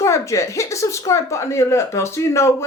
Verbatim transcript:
subscribed yet, hit the subscribe button and the alert bell so you know when